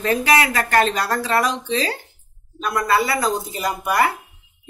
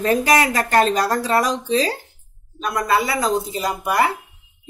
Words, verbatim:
வெங்காயம் தக்காளி வதங்குற அளவுக்கு நம்ம நல்லெண்ணெய் ஊற்றிக்கலாம்ப்பா.